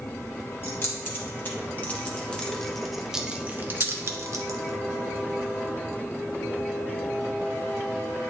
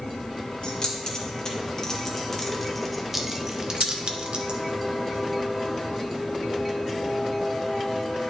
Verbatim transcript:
(no speech)